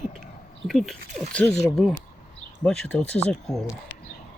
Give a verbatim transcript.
Тут оце зробив, бачите, оце закору.